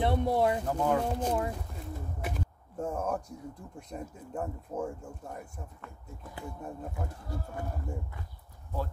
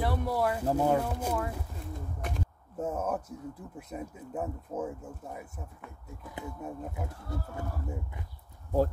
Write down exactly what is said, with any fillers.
No more. No more. No more. The oxygen two percent and down to four, they'll die, suffocate. They can't, there's not enough oxygen for them to live.